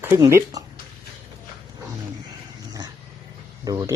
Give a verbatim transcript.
ครึ่งลิตรดูดิ